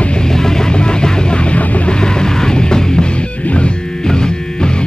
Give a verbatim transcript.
(no speech)